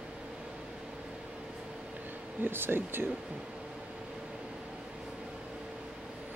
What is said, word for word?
Yes, I do.